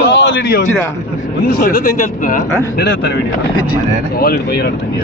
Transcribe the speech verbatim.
All video. Undu soldathu enjaltuna. Nede athara video. All it boy irantani.